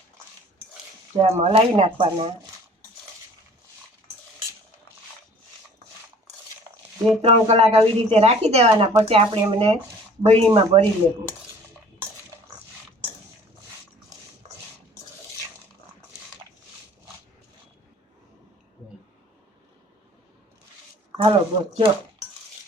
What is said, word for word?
આમાં હલાવી નાખવાના. બે ત્રણ કલાક આવી રીતે રાખી દેવાના. પછી આપણે એમને બળીમાં ભરી લેવું. હાલો જો